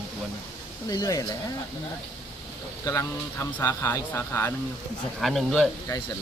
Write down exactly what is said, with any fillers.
ควรเรื่อยๆแหละกำลังทำสาขาอีกสาขาหนึ่งอยู่อีกสาขาหนึ่งด้วยใกล้เสร็จ